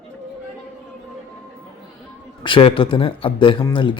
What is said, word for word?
ക്ഷേത്രത്തിന് അദ്ദേഹം നൽകിയ